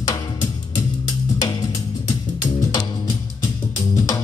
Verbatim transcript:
(no speech)